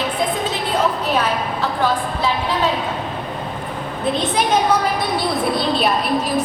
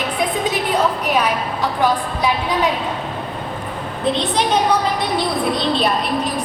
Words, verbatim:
accessibility of A I across Latin America. The recent environmental news in India includes